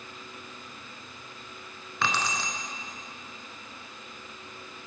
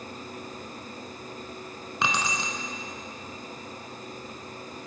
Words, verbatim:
(no speech)